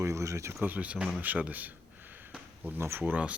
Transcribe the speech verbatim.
Ой, лежить, оказується, в мене ще десь одна фура